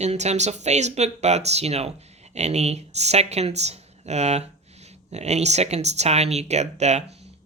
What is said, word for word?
in terms of Facebook, but you know, any second uh, any second time you get the